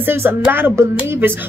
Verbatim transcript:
There's a lot of believers